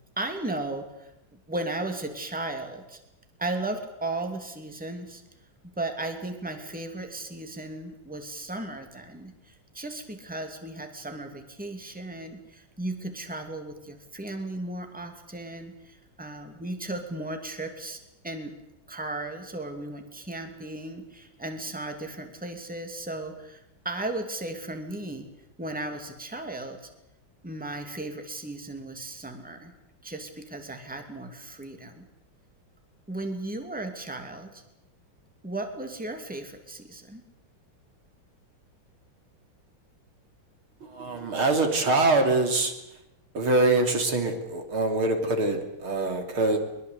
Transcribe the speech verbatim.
I know when I was a child, I loved all the seasons, but I think my favorite season was summer then. Just because we had summer vacation, you could travel with your family more often. Uh, we took more trips in cars or we went camping and saw different places. So I would say for me, when I was a child, my favorite season was summer just because I had more freedom. When you were a child, what was your favorite season? Um, as a child is a very interesting uh, way to put it. Uh,